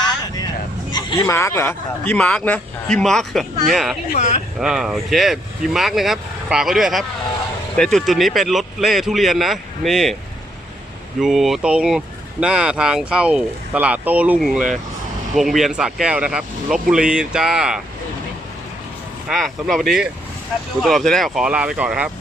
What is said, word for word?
พี่มาร์กเหรอพี่มาร์กนะพี่มาร์กเนี่ยอ่าโอเคพี่มาร์กนะครับฝากไว้ด้วยครับแต่จุดจุดนี้เป็นรถเล่ทุเรียนนะนี่อยู่ตรงหน้าทางเข้าตลาดโต้รุ่งเลยวงเวียนสระแก้วนะครับลพบุรีจ้าอ่าสำหรับวันนี้คุณตลอดชาแนลขอลาไปก่อนครับ